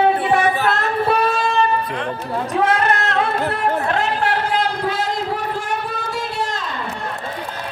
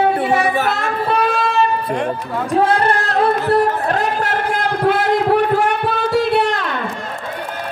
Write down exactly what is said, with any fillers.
Kita sambut juara untuk